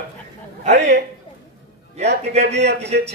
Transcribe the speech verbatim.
आणि या ठिकाणी अतिशय